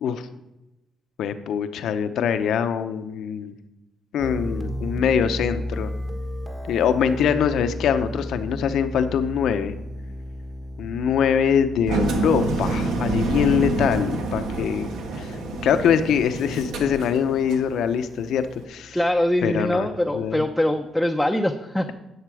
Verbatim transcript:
Uf, pues pucha, yo traería un, un, un medio centro. Eh, O mentiras, no, ¿sabes qué? A nosotros también nos hacen falta un nueve. Un nueve de Europa, así bien letal, para que... Claro que ves que este, este escenario es muy surrealista, ¿cierto? Claro, sí, sí, sí, Pero no, no, pero, pero, pero, pero es válido.